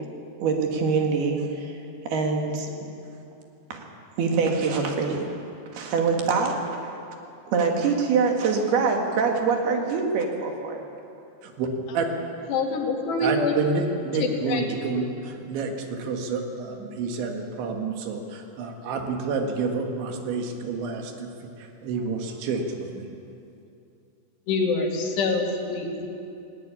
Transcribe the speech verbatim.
with the community, and we thank you, Humphrey. And with that, when I P T R, it says Greg. Greg, what are you grateful for? Well, I, um, before we I, go to Nick, Nick Greg to go next because uh, um, he's having a problem, so uh, I'd be glad to give up my space and go last if he wants to change with me. You are so sweet.